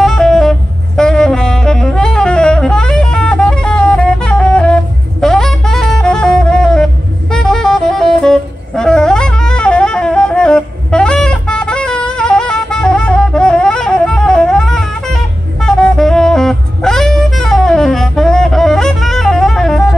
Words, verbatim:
(no speech)